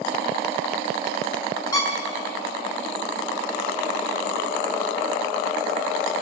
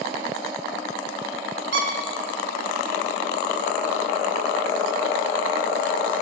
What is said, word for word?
(no speech)